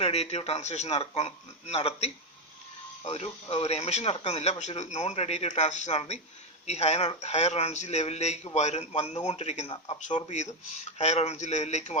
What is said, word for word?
radiative transition നടക്ക നടത്തി ഒരു ഒരു എമിഷൻ നടക്കുന്നില്ല, പക്ഷെ ഒരു നോൺ റേഡിയേറ്റീവ് ട്രാൻസിഷൻ നടത്തി ഈ ഹയർ ഹയർ എനർജി ലെവലിലേക്ക് വരും വന്നുകൊണ്ടിരിക്കുന്ന അബ്സോർബ് ചെയ്ത് ഹയർ എനർജി ലെവലിലേക്ക്